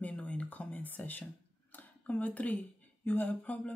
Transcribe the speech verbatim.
me know in the comment section. Number three, you have a problem